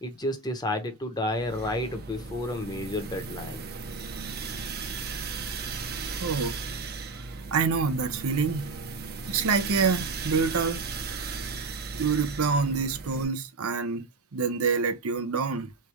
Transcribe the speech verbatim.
It just decided to die right before a major deadline. Oh, I know that feeling. It's like a brutal. You reply on these tolls and then they let you down.